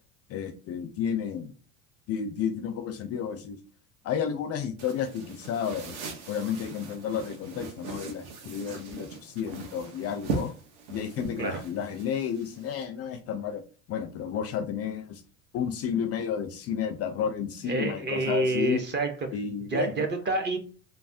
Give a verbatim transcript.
este, tiene, tiene, tiene un poco de sentido. A veces. Hay algunas historias que quizá, obviamente hay que entenderlas de contexto, ¿no? De las escribió en mil ochocientos y algo, y hay gente que claro. las lee y dicen, eh, no es tan malo. Bueno, pero vos ya tenés un siglo y medio de cine de terror encima, eh, y cosas así. Exacto, y, ya, ya tú estás